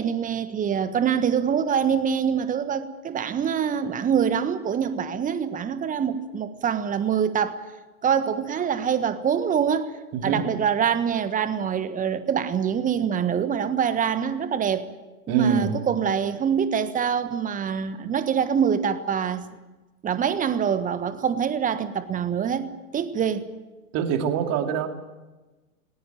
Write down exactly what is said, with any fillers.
Anime thì Conan thì tôi không có coi anime, nhưng mà tôi có coi cái bản bản người đóng của Nhật Bản á. Nhật Bản nó có ra một một phần là mười tập, coi cũng khá là hay và cuốn luôn á. À, đặc biệt là Ran nha, Ran ngồi cái bạn diễn viên mà nữ mà đóng vai Ran á rất là đẹp, mà ừ. cuối cùng lại không biết tại sao mà nó chỉ ra có mười tập và đã mấy năm rồi mà vẫn không thấy nó ra thêm tập nào nữa hết, tiếc ghê. Tôi thì không có coi cái đó.